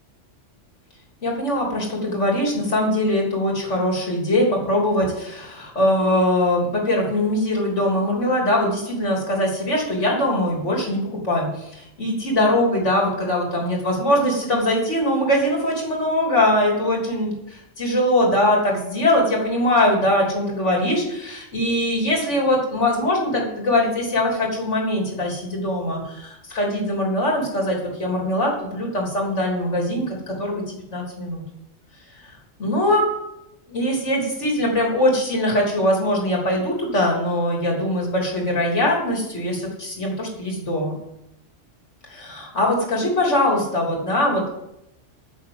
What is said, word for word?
Я поняла, про что ты говоришь. На самом деле это очень хорошая идея попробовать, э, во-первых, минимизировать дома мармелад, да, вот действительно сказать себе, что я дома и больше не покупаю. И идти дорогой, да, вот когда вот там нет возможности там зайти, но магазинов очень много, а это очень тяжело, да, так сделать. Я понимаю, да, о чем ты говоришь. И если вот возможно так договориться, если я вот хочу в моменте, да, сидя дома, сходить за мармеладом, сказать, вот я мармелад куплю там в самом дальнем магазине, от которого идти пятнадцать минут. Но если я действительно прям очень сильно хочу, возможно, я пойду туда, но я думаю, с большой вероятностью я все-таки съем то, что есть дома. А вот скажи, пожалуйста, вот, да, вот